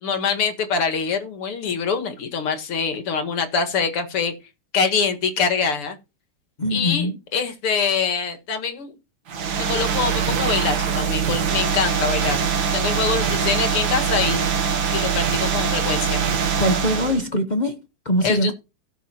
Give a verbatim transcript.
Normalmente para leer un buen libro y tomarse, y tomarme una taza de café caliente y cargada. Ujú. Y este también me coloco, me pongo a bailar también, porque me encanta bailar. Tengo el juego de Just aquí en casa y, y lo practico con frecuencia. ¿Cuál juego? Discúlpame. ¿Cómo se El, llama?